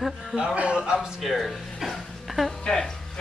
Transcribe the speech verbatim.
I don't know, I'm scared. Okay.